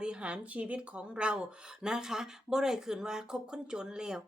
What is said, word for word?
บริหารชีวิตของเรานะคะบ่ได้ขึ้นว่าคบคนจนแล้ว